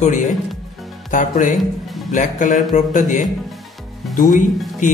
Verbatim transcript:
সরিয়ে তারপরে ব্ল্যাক কালারের প্রপটা দিয়ে দুই তিন